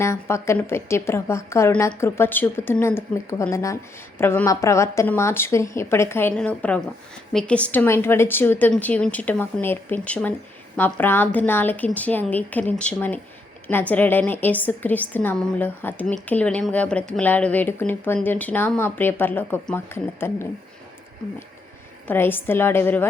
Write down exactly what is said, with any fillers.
పక్కన పెట్టి ప్రభా కరుణ కృప చూపుతున్నందుకు మీకు వందనాలు ప్రభా. మా ప్రవర్తన మార్చుకుని ఎప్పటికైనా ప్రభా మీకు ఇష్టమైనటువంటి జీవితం జీవించటం మాకు నేర్పించమని, మా ప్రార్థన ఆలకించి అంగీకరించమని నజరేయుడైన యేసుక్రీస్తు నామములో అతి మిక్కిలి వినయముగా బ్రతిమలాడి వేడుకుని పొంది ఉంచున్నాం మా ప్రియ పరలోకపు మా కన్న తండ్రి. Praise the lord everyone.